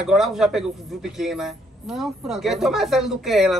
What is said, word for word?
Agora já pegou o fio pequena. Não, por agora. Quer tomar essa do que ela?